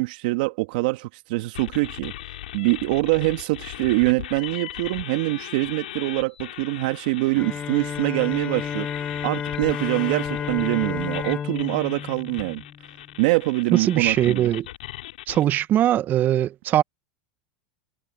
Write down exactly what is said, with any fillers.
müşteriler o kadar çok strese sokuyor ki. Bir, orada hem satış yönetmenliği yapıyorum hem de müşteri hizmetleri olarak bakıyorum. Her şey böyle üstüme üstüme gelmeye başlıyor. Artık ne yapacağım gerçekten bilemiyorum ya. Oturdum arada kaldım yani. Ne yapabilirim bu Nasıl bir konu şey hakkında? böyle? Çalışma e,